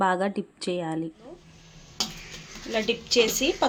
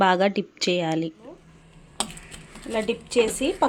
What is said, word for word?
బాగా డిప్ చేయాలి. ఇలా డిప్ చేసి